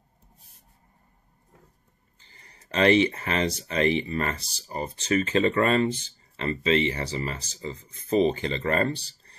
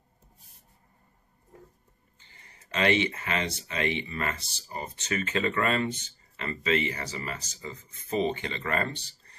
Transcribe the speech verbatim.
A has a mass of two kilograms and B has a mass of four kilograms.